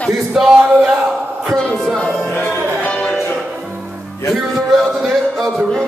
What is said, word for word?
He started out criticizing. He was a resident of Jerusalem.